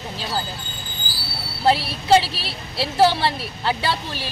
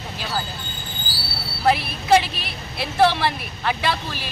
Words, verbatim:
ధన్యవాదాలు. మరి ఇక్కడికి ఎంతో మంది అడ్డా కూలీలు